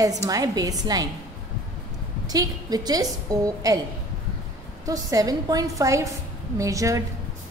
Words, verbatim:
as my baseline, ठीक, which is O L. तो seven point five measured